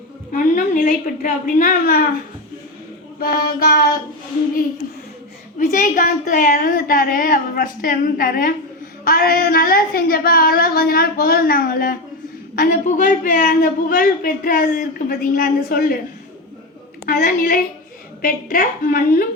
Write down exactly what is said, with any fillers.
மண்ணும் நிலை பெற்ற அப்படின்னா நம்ம விஜயகாந்த் இறந்துட்டாரு. அவர் ஃபஸ்ட்டு இறந்துட்டாரு. அவர் நல்லா செஞ்சப்ப அவரெல்லாம் கொஞ்ச நாள் புகழ்ந்தாங்கல்ல, அந்த புகழ் பெ அந்த புகழ் பெற்ற அது இருக்குது பார்த்தீங்களா, அந்த சொல்லு அதான் நிலை பெற்ற மண்ணும்